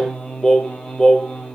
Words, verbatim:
Boom, boom, boom.